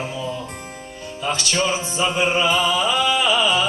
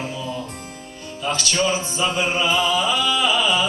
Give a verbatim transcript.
Ах, чорт забирай.